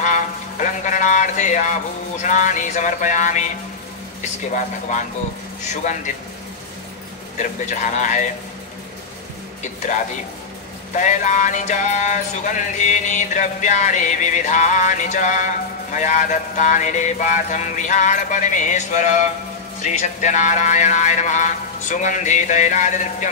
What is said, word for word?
अलंकरणार्थे आभूषणानि समर्पयामि। इसके बाद भगवान को सुगंधित द्रव्य चढ़ाना है, इत्रादि। तैलानि च सुगंधीनि द्रव्याणि विविधानि च मया दत्तानि लेपार्थं गृहाण परमेश्वर। श्री सत्यनारायणाय नमः। सुगंधि तैलादि द्रव्यम्